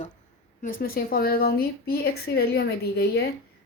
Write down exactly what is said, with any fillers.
मैं इसमें same formula लगाऊंगी। पी एक्स की वैल्यू हमें दी गई है